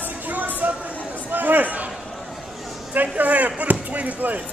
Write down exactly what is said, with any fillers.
Secure something in the slab. Take your hand, put it between his legs.